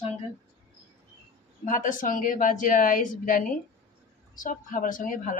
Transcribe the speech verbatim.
সঙ্গে ভাতের সঙ্গে বা জিরা রাইস বিরিয়ানি সব খাবারের সঙ্গে ভালো।